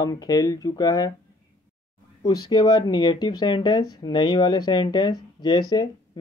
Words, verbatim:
हम खेल चुका है। उसके बाद निगेटिव सेंटेंस, नहीं वाले सेंटेंस, जैसे